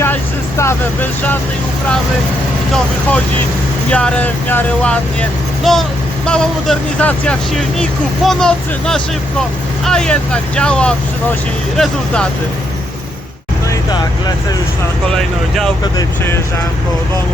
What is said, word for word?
Zestawę, bez żadnej uprawy i to wychodzi w miarę, w miarę ładnie. No, mała modernizacja w silniku, po nocy, na szybko, a jednak działa, przynosi rezultaty. No i tak, lecę już na kolejną działkę, tutaj przejeżdżałem koło domu.